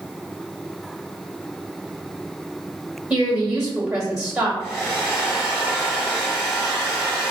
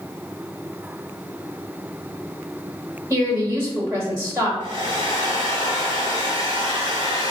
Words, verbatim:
Here the useful presents stop.